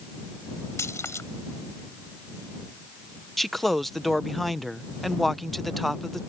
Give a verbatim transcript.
She closed the door behind her, and walking to the top of the